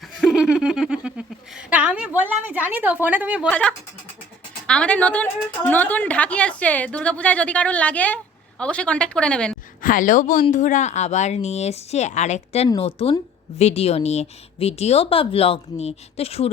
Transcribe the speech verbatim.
আমি বললাম আমি জানি তো, ফোনে তুমি বলো। আমাদের নতুন নতুন ঢাকি আসছে, দুর্গাপূজায় যদি কারোর লাগে অবশ্যই কন্ট্যাক্ট করে নেবেন। হ্যালো বন্ধুরা, আবার নিয়ে এসছে আরেকটা নতুন ভিডিও নিয়ে, ভিডিও বা ব্লগ নিয়ে। তো শুরু